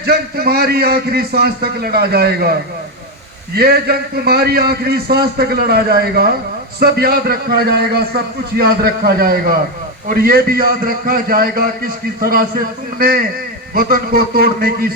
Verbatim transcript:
जंग तुम्हारी आखिरी सांस तक लड़ा जाएगा, ये जंग तुम्हारी आखिरी सांस तक लड़ा जाएगा। सब याद रखा जाएगा, सब कुछ याद रखा जाएगा, और ये भी याद रखा जाएगा किस किस तरह से तुमने वतन को तोड़ने की